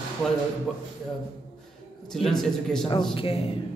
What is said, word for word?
for uh, children's education. Okay.